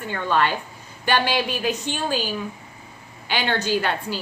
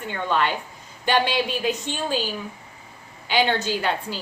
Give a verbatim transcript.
in your life that may be the healing energy that's needed.